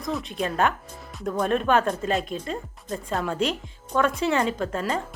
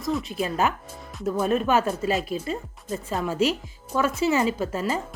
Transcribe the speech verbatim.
സൂക്ഷിക്കേണ്ട. ഇതുപോലെ ഒരു പാത്രത്തിലാക്കിയിട്ട് വെച്ചാൽ മതി. കുറച്ച് ഞാനിപ്പോൾ തന്നെ